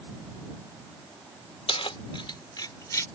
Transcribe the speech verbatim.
(no speech)